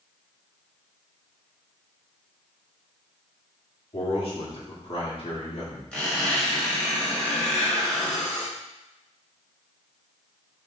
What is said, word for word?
Orozma is a proprietary gummy.